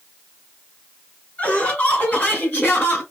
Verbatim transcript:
Oh my god!